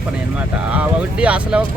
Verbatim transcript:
అనమాట. ఆ వడ్డీ అసలు